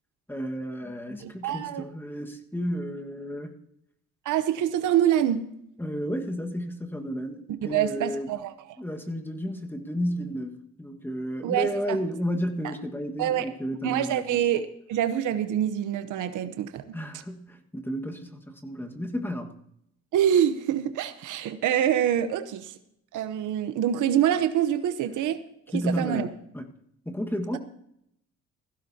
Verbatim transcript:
Euh, est-ce que Ah, Christophe, est-ce que, euh, ah, c'est Christopher Nolan. euh, ouais, c'est ça, c'est Christopher Nolan. Et Et ben, c'est pas ce euh, qu'on a. euh, celui de Dune, c'était Denis Villeneuve. Donc, euh, Ouais, mais c'est ça. ouais, on va dire que je t'ai pas aidé, Ouais, donc ouais. euh, t'as Moi, même, j'avais, j'avoue, j'avais Denise Villeneuve dans la tête. Donc, euh. t'as même pas su sortir son blaze. Mais c'est pas grave. Euh, ok. Euh, donc, redis-moi la réponse, du coup, c'était Christopher Christopher Nolan. Nolan. Ouais. On compte les points?